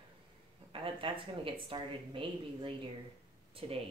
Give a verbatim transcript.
Uh, that's going to get started maybe later today.